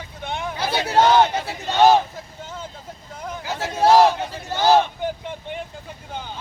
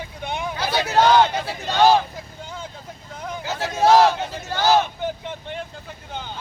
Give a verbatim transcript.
கசக்குதா கசக்குதா கசக்குதா கசக்குதா கசக்குதா